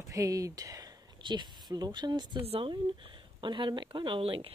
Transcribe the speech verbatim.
copied Jeff Lawton's design on how to make one. I'll link